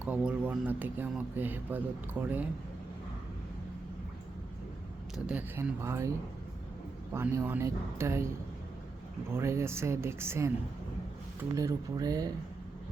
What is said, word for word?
কবল বন্যা থেকে আমাকে হেফাজত করে। তো দেখেন ভাই, পানি অনেকটাই ভরে গেছে, দেখছেন টুলের উপরে